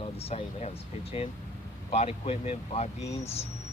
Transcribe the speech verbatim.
I'll decide they have this pitch in, bot equipment, bot beans.